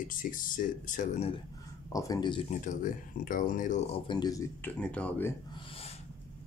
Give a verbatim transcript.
Eight six সেভেনের open digit নিতে হবে, ডাউনেরও ওপেন ডিজিট নিতে হবে।